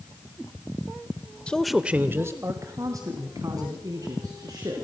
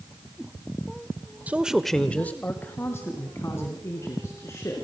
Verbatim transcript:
Social changes are constantly causing agents to shift.